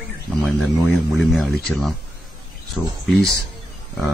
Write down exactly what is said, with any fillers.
நம்ம இந்த நோயை முழுமையாக அழிச்சிடலாம். So please